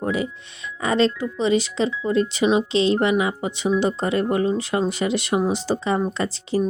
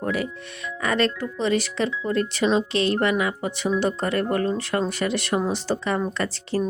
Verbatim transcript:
পড়ে। আর একটু পরিষ্কার পরিচ্ছন্ন কেই বা না পছন্দ করে বলুন? সংসারের সমস্ত কাম কাজ কিন্তু